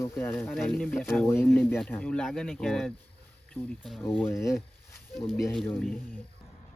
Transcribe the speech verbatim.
કે અરે એમને બેઠા ઓ એમને બેઠા એવું લાગે ને કે ચોરી કરવા ઓય ઓ બેહી રહ્યો